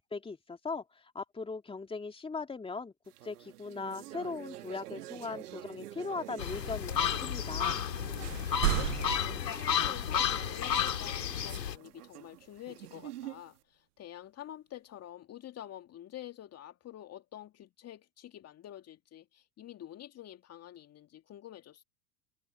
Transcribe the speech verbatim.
백이 있어서 앞으로 경쟁이 심화되면 국제기구나 새로운 조약을 통한 조정이 필요하다는 의견이 많습니다. 독립이 정말 중요해질 것 같아. 대양 탐험 때처럼 우주자원 문제에서도 앞으로 어떤 규체 규칙이 만들어질지 이미 논의 중인 방안이 있는지 궁금해졌어.